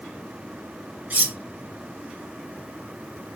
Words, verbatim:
(no speech)